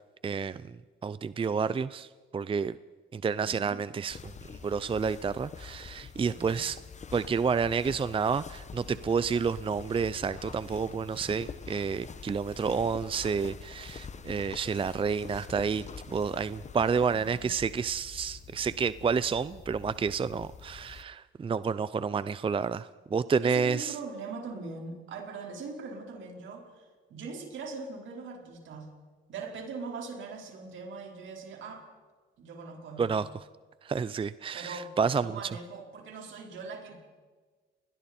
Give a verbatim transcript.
eh, Agustín Pío Barrios, porque internacionalmente es un grosso de la guitarra. Y después cualquier guaraní que sonaba, no te puedo decir los nombres exactos tampoco, pues no sé, eh, Kilómetro once, eh, Che la Reina, hasta ahí. Tipo, hay un par de guaraníes que sé que s- sé que cuáles son, pero más que eso no, no conozco, no manejo la verdad. Vos Ese es el tenés. problema también. Ay, perdón, ese es el problema también. Yo, yo ni siquiera sé los nombres de los artistas. De repente nomás va a sonar así un tema y yo voy a decir, ah, yo conozco a esta persona. Conozco. Sí, Pero pasa no mucho. manejo, porque no soy yo la que